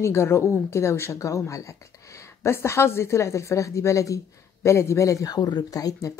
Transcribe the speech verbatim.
يجرؤوهم كده ويشجعوهم على الاكل. بس حظي طلعت الفراخ دي بلدي بلدي بلدي حر بتاعتنا.